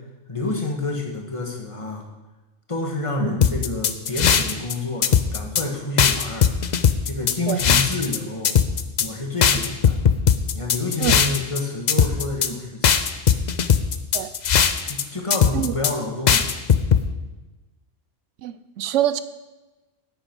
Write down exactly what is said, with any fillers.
流行歌曲的歌词啊，都是让人这个别苦工作，赶快出去玩，这个精神自由，我是最喜欢的。你看流行歌的歌词都是说的这种事情，对，就告诉你不要劳动。你说的